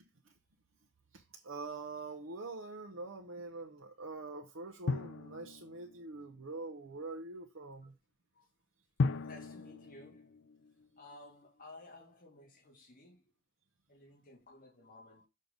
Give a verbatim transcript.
Uh, well, I don't know. I mean, uh, first of all, nice to meet you, bro. Where are you from? Nice to meet you. Um, I am from Mexico City. I live in Cancun at the moment.